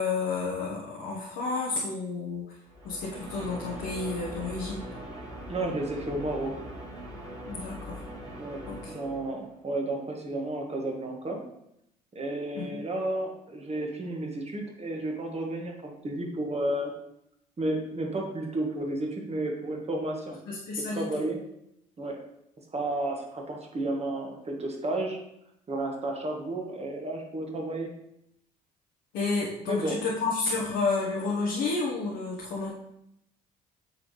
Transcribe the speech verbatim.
Heu, en France ou ou c'était plutôt dans ton pays, heu, d'origine? Non, je les ai fait au Maroc. D'accord, Ouais, OK. dans, ouais, donc précisément à Casablanca. Et Mmh. là, j'ai fini mes études et je compte revenir, comme je t'ai dit, pour, euh, mais, mais pas plutôt pour des études, mais pour une formation. De Je vais spécialité? travailler. Ouais. Ça sera, ça sera particulièrement fait de stage. J'aurai un stage chaque jour et là, je pourrai travailler. Et Mais donc tu bon, te penches sur, heu, l'urologie ou le trauma?